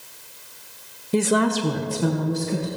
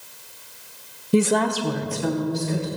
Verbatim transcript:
These last words fell on his